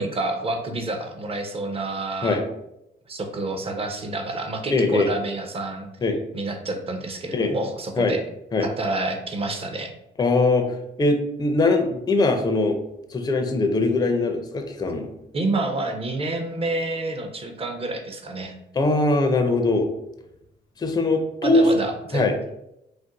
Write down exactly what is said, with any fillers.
なんかワークビザがもらえそうは。ない職を探しながら、まあ、え結局はラーえ、メン屋さんええ、になっちゃったんですけれえども、そえ、こはい、ではい。働きましたね。ああ、え、なん、今、その、そちらに住んでどれぐらいになるんですか、期間？今はにねんめの中間ぐらいですかね。ああ、なるほど。じゃあ、その、まだま当初、だ全はい。